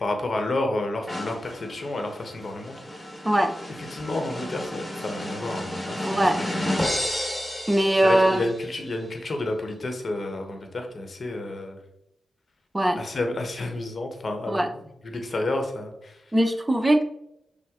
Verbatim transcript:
par rapport à leur, euh, leur, leur perception et leur façon de voir le monde. Ouais. Effectivement, en Angleterre, ça n'a rien à voir. Ouais. Mais euh... il, y a une culture, il y a une culture de la politesse euh, en Angleterre qui est assez, euh, ouais. assez, assez amusante. Enfin, ouais. euh, vu l'extérieur, ça... Mais je trouvais